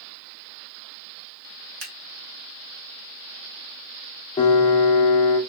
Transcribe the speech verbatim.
(no speech)